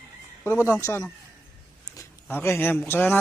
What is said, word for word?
Puro mo doon sa ano. Okay, yan. Buksan na natin.